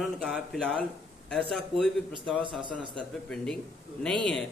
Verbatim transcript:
उन्होंने कहा फिलहाल ऐसा कोई भी प्रस्ताव शासन स्तर पर पेंडिंग नहीं है।